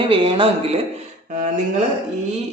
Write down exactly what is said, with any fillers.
വേണമെങ്കിൽ നിങ്ങൾ ഈ